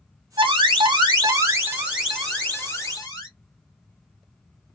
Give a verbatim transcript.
(no speech)